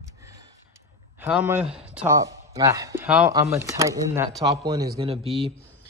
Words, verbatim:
How I'm gonna top, ah, how I'm gonna tighten that top one is gonna be